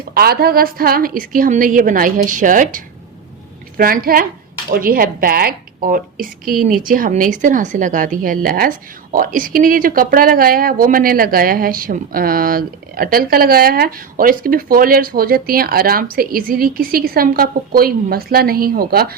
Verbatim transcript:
आधा गज था, इसकी हमने ये बनाई है शर्ट, फ्रंट है और ये है बैक, और इसकी नीचे हमने इस तरह से लगा दी है लैस, और इसके नीचे जो कपड़ा लगाया है वो मैंने लगाया है अटल का लगाया है, और इसकी भी फोर लेयर्स हो जाती हैं आराम से इजीली, किसी किस्म का आपको कोई मसला नहीं होगा।